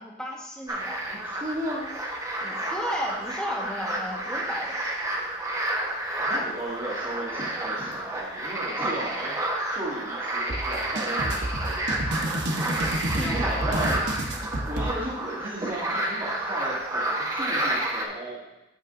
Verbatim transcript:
呃，巴西那个五科，五科哎，不是老师来的，不是白的。我有点稍微不太喜欢，因为我记得好像就有一次我现在就可印象很深刻，看了可能是